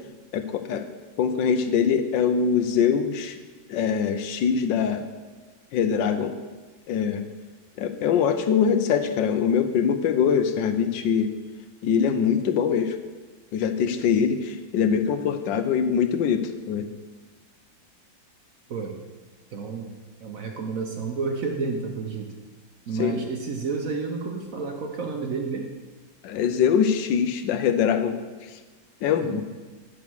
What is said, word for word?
É, é, o concorrente dele é o Zeus é, X da Redragon. É, é, é um ótimo headset, cara. O meu primo pegou esse Havit e, e ele é muito bom mesmo. Eu já testei ele, ele é bem confortável e muito bonito. Pô, então é uma recomendação boa aqui dele, tá pelo jeito. Mas sim, esse Zeus aí eu nunca ouvi falar. Qual que é o nome dele mesmo? É Zeus X da Redragon. É um,